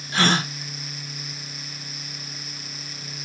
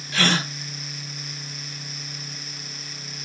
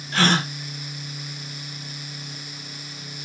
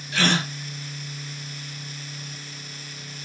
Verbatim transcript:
(no speech)